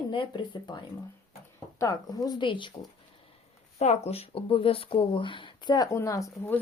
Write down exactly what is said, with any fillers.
не присипаємо. Так, гвоздичку також обов'язково. Це у нас гвоздичка.